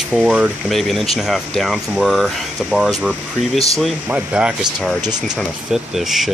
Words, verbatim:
forward, maybe an inch and a half down from where the bars were previously. My back is tired just from trying to fit this shit.